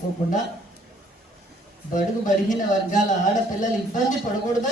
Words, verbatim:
బడుగు బలహీన వర్గాల ఆడపిల్లలు ఇబ్బంది పడకూడదు.